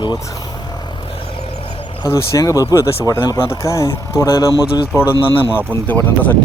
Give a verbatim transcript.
गवत अजून शेंगा भरपूर आहेत तसे वाटाण्याला, पण आता काय तोडायला मजुरीच परवडणार नाही, मग आपण ते वाटाणा तसा